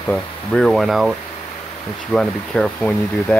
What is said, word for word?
The rear went out, and you want to be careful when you do that.